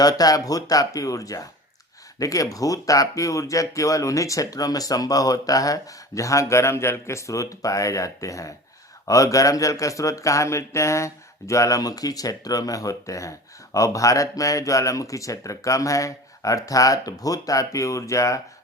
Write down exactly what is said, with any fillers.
तथा भूत तापीय ऊर्जा। देखिए, भूत तापीय ऊर्जा केवल उन्हीं क्षेत्रों में संभव होता है जहाँ गर्म जल के स्रोत पाए जाते हैं, और गर्म जल के स्रोत कहाँ मिलते हैं? ज्वालामुखी क्षेत्रों में होते हैं, और भारत में ज्वालामुखी क्षेत्र कम है, अर्थात भूत तापीय ऊर्जा